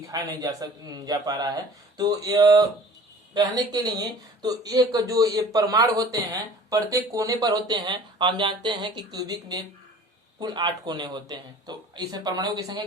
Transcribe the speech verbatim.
दिखाया नहीं जा सक जा पा रहा है। तो कहने के लिए तो एक जो ये परमाणु होते हैं प्रत्येक कोने पर होते हैं। हम जानते हैं कि क्यूबिक में कुल आठ कोने होते हैं। तो इसमें परमाणुओं की संख्या